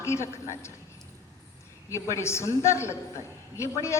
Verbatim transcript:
की रखना चाहिए। ये बड़े सुंदर लगता है, ये बड़े